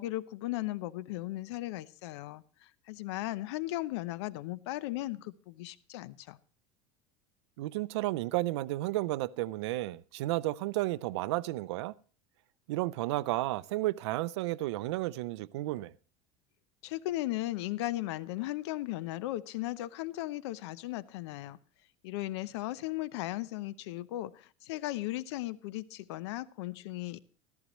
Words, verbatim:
기를 구분하는 법을 배우는 사례가 있어요. 하지만 환경 변화가 너무 빠르면 극복이 쉽지 않죠. 요즘처럼 인간이 만든 환경 변화 때문에 진화적 함정이 더 많아지는 거야? 이런 변화가 생물 다양성에도 영향을 주는지 궁금해. 최근에는 인간이 만든 환경 변화로 진화적 함정이 더 자주 나타나요. 이로 인해서 생물 다양성이 줄고 새가 유리창에 부딪히거나 곤충이